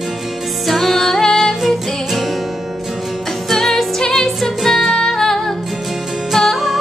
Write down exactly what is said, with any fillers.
Saw everything, a first taste of love.